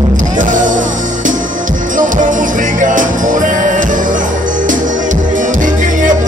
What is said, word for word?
Não vamos brigar por ela. Ninguém é